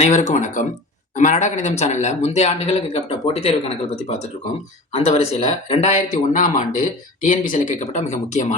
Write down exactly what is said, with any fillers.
அனைவருக்கும் வணக்கம். நம்ம நாடா கணிதம் சேனல்ல முந்தைய ஆண்டுகளுக்கு கேட்கப்பட்ட போட்டித் தேர்வு கணக்குகள் பத்தி பார்த்துட்டு இருக்கோம். அந்த வரிசையில ரெண்டாயிரத்தி ஒன்னாம் ஆண்டு டிஎன்பிசியில் கேட்கப்பட்ட மிக முக்கியமான